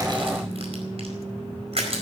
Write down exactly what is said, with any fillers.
(no speech)